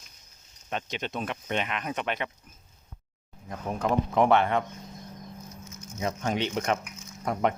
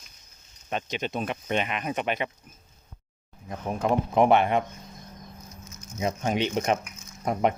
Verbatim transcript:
ตัดเก็บตัวตรงครับไปหาห้างต่อไปครับครับผมกำลังกำลังบาดครับครับพังลิบึกครับพังปัก